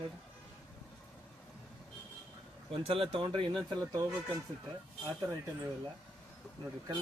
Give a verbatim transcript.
ಒಂದ್ಸಲ ತೊಗೊಂಡ್ರೆ ಇನ್ನೊಂದ್ಸಲ ತೊಗೋಬೇಕನ್ಸುತ್ತೆ ಆ ಥರ ಐಟಮ್ ಇವೆಲ್ಲ ನೋಡಿರಿ.